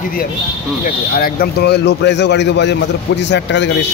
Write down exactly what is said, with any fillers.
দিই আমি, ঠিক আছে। আর একদম তোমাকে লো প্রাইসেও গাড়ি দেবো, আছে মাত্র পঁচিশ হাজার টাকাতে গাড়ি